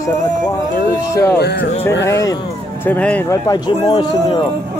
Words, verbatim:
Seven o'clock. Third show. Tim Hain. Tim Hain, right by Jim Morrison mural.